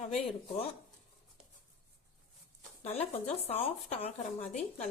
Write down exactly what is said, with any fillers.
இருக்கும். நல்லா கொஞ்சம் சாஃப்ட் ஆகிற மாதிரி